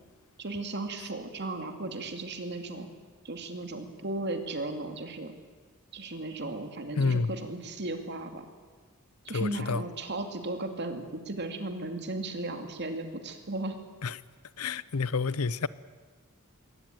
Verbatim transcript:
就是像手账呀，或者是就是那种就是那种 bullet journal，就是就是那种反正就是各嗯，种计划吧，就对，是买了我知道。超级多个本子，基本上能坚持两天就不错。你和我挺像。